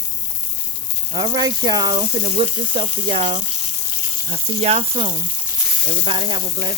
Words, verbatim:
All right, y'all. I'm finna whip this up for y'all. I'll see y'all soon. Everybody have a blessed